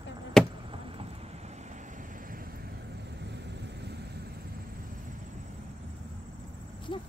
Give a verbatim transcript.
No.